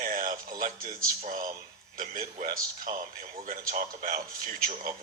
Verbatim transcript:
have electeds from the Midwest come, and we're going to talk about future of